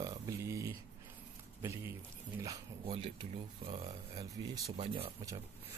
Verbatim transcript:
uh, beli beli inilah wallet dulu uh, L V, so banyak macam